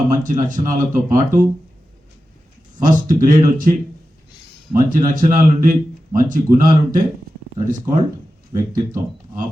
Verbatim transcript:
మంచి లక్షణాలతో పాటు ఫస్ట్ గ్రేడ్ వచ్చి మంచి లక్షణాలు ఉండి మంచి గుణాలుంటే దట్ ఈస్ కాల్డ్ వ్యక్తిత్వం.